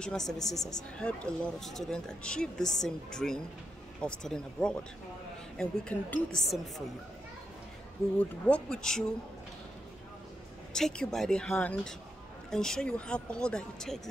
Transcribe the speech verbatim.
Educational Services has helped a lot of students achieve the same dream of studying abroad, and we can do the same for you. We would work with you, take you by the hand, and show you have all that it takes.